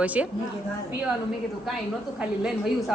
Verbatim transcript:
છે પીવાનું મેં કીધું કાંઈ નહોતું, ખાલી લઈને વયું